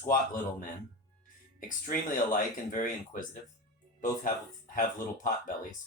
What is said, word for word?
squat little men, extremely alike and very inquisitive. Both have, have little pot bellies.